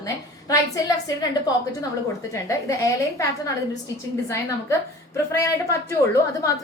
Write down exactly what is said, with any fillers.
Right side left side രണ്ട് pocket നമ്മൾ കൊടുത്തിട്ടുണ്ട്. ഇത് എയർലൈൻ പാറ്റേൺ ആണ് ഇതിന്റെ സ്റ്റിച്ചിങ് ഡിസൈൻ. നമുക്ക് പ്രിഫർ ചെയ്യാനായിട്ട് പറ്റുള്ളൂ. അത് മാത്രം